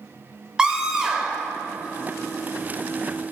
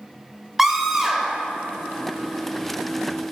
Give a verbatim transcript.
(no speech)